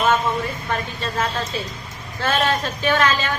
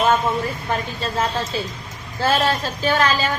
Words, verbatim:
काँग्रेस पार्टीचा जात असेल तर सत्तेवर आल्यावर